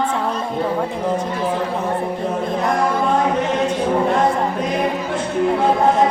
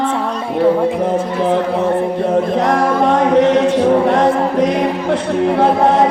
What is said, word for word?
चावल रवा देण्याची रेसिपी आज गेम